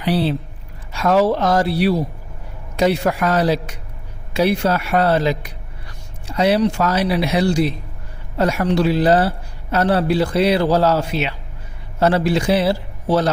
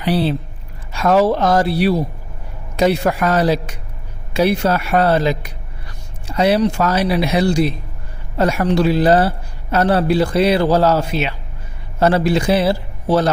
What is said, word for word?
الرحيم. How are you? كيف حالك? كيف حالك? I am fine and healthy. الحمد لله. أنا بالخير والعافية. أنا بالخير والعافية.